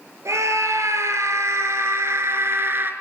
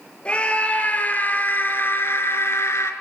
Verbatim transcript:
(no speech)